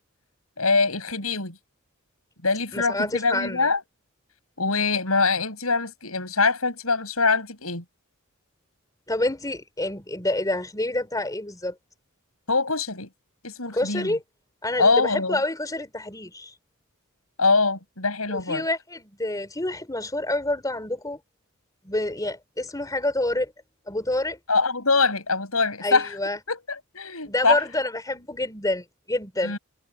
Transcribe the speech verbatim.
آه الخديوي ده ليه ما فروع كتير سمعتش قوي عنه. بقى. وما انت بقى مسك... مش عارفة انت بقى مشهور عندك ايه. طب انتي انت- ده ده خديوي ده بتاع ايه بالظبط؟ هو كشري اسمه الخديوي. كشري. انا اللي بحبه اه. قوي كشري التحرير. اه ده حلو وفي برضه. واحد في واحد مشهور قوي برضو عندكم، ب... يعني اسمه حاجة طارق، ابو طارق. اه ابو طارق ابو طارق صح. ايوه، ده صح. برضو انا بحبه جدا جدا.